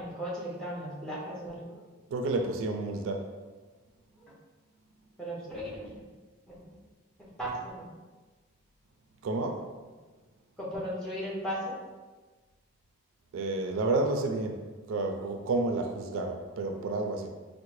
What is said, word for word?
¿Cómo se le quitaron las placas o algo? Creo que le pusieron multa. Pero, pues, ¿qué pasa? ¿Cómo? ¿Cómo por obstruir el paso? Eh, la verdad no sé bien cómo la juzgaron, pero por algo así.